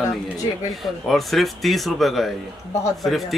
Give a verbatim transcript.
नहीं है जी, बिल्कुल। और सिर्फ तीस रुपए का है ये, बहुत सिर्फ